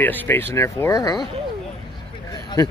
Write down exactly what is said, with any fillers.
A space in there for her, huh?